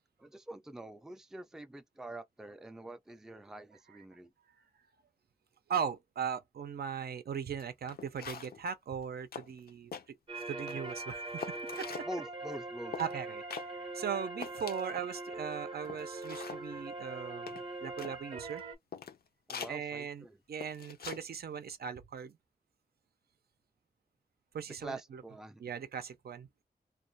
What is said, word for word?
I just want to know who's your favorite character and what is your highest win rate? Oh, uh, on my original account before they get hacked, or to the to the newest one. Both, both, both. Okay, okay. So before I was uh, I was used to be um, Lapu Lapu user, Oh wow, and fighter. yeah, and for the season one is Alucard. For The season one, classic Alucard. one. Yeah, the classic one.